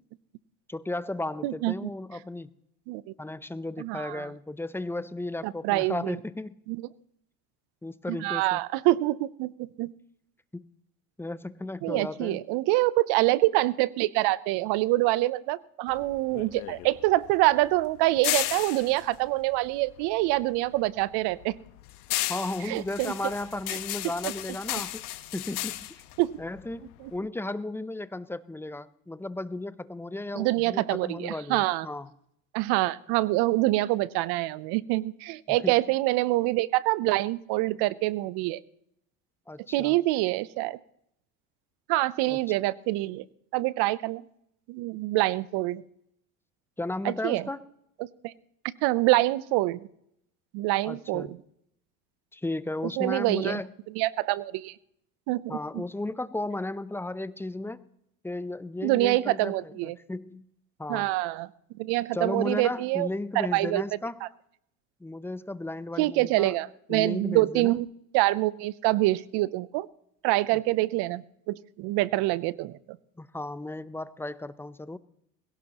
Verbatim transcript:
चुटिया से बांध देते हैं वो अपनी कनेक्शन जो दिखाया गया है हाँ उनको, जैसे यूएसबी लैपटॉप में सरप्राइज लगा देते हैं इस तरीके से हाँ ऐसे कनेक्ट हो नहीं जाते अच्छी है, हैं। उनके वो कुछ अलग ही कंसेप्ट लेकर आते हैं हॉलीवुड वाले। मतलब हम ज, अरे एक तो सबसे ज्यादा तो उनका यही रहता है, वो दुनिया खत्म होने वाली रहती है या दुनिया को बचाते रहते हैं। हाँ हाँ उन- जैसे हमारे यहाँ पर मूवी में गाना मिलेगा ना ऐसे ही उनके हर मूवी में ये कंसेप्ट मिलेगा, मतलब बस दुनिया खत्म हो रही है या वो दुनिया दुनिया खत्म हो खत्म रही होने है वाली है। हाँ हाँ हाँ, हम दुनिया को बचाना है हमें। एक ऐसे ही मैंने मूवी देखा था, ब्लाइंड फोल्ड करके मूवी है, अच्छा सीरीज ही है शायद। हाँ सीरीज है, अच्छा वेब सीरीज है, कभी ट्राई करना। ब्लाइंड फोल्ड क्या नाम बताया अच्छी है उसका? उसमें। ब्लाइंड फोल्ड, ब्लाइंड अच्छा फोल्ड ठीक है, उसमें भी उसमें वही मुझे है, दुनिया खत्म हो रही है। हाँ उस उनका कॉमन है, मतलब हर एक चीज में कि ये ये दुनिया यही ही खत्म कंसेप्ट होती रहता है। है हाँ हाँ, दुनिया खत्म चलो हो रही मुझे ना रहती है, लिंक भेज सर्वाइवल देना पे इसका, दिखाते मुझे इसका ब्लाइंड हैं। वाली ठीक है मूवी का चलेगा, मैं लिंक दो भेज देना। तीन चार मूवीज का भेजती हूँ तुमको, ट्राई करके देख लेना, कुछ बेटर लगे तुम्हें तो। हाँ मैं एक बार ट्राई करता हूँ जरूर।